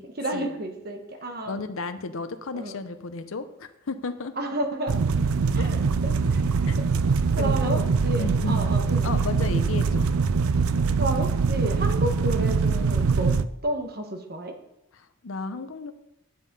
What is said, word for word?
기다리고 있어, 이렇게. 아, 너는 나한테 너드 어. 커넥션을 보내줘. 그러면 혹시, 어, 어, 어, 먼저 얘기해줘. 그럼 혹시 한국 노래 중에서 어떤 가수 좋아해? 나 한국